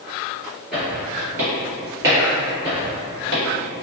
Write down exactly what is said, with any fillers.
(no speech)